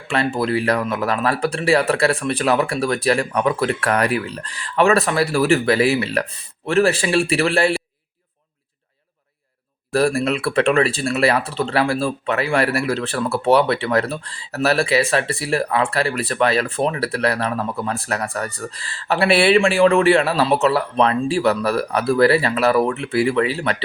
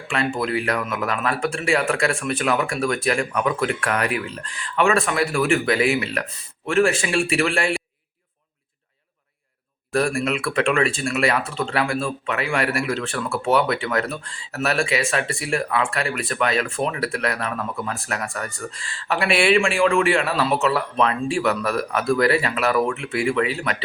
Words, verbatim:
Plan പോലും ഇല്ല എന്നുള്ളതാണ്. നാൽപ്പത്തിരണ്ട് യാത്രക്കാരെ സംബന്ധിച്ചുള്ള അവർക്ക് എന്ത് പറ്റിയാലും അവർക്കൊരു കാര്യമില്ല, അവരുടെ സമയത്തിന് ഒരു വിലയുമില്ല. ഒരു വർഷങ്ങളിൽ തിരുവല്ലയിൽ ഇത് നിങ്ങൾക്ക് പെട്രോൾ അടിച്ച് നിങ്ങളുടെ യാത്ര തുടരാമെന്ന് പറയുമായിരുന്നെങ്കിൽ ഒരുപക്ഷെ നമുക്ക് പോകാൻ പറ്റുമായിരുന്നു. എന്നാൽ കെ എസ് ആർ ടി സിയിൽ ആൾക്കാരെ വിളിച്ചപ്പോൾ അയാൾ ഫോൺ എടുത്തില്ല എന്നാണ് നമുക്ക് മനസ്സിലാക്കാൻ സാധിച്ചത്. അങ്ങനെ ഏഴ് മണിയോടുകൂടിയാണ് നമുക്കുള്ള വണ്ടി വന്നത്. അതുവരെ ഞങ്ങൾ ആ റോഡിൽ പെരുവഴിയിൽ മറ്റു